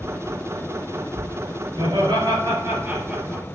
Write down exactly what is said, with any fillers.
(no speech)